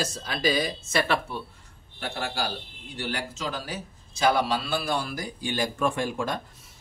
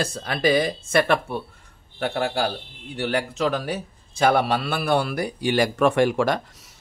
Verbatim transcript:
అంటే సెటప్ రకరకాలు. ఇది లెగ్ చూడండి, చాలా మందంగా ఉంది ఈ లెగ్ ప్రొఫైల్ కూడా.